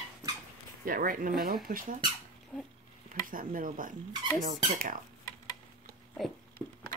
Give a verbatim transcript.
Yeah, right in the middle. Push that. What? Push that middle button. This? And it'll click out. Wait.